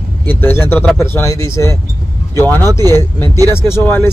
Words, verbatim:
Y entonces entra otra persona y dice, Jovanotti, mentiras que eso vale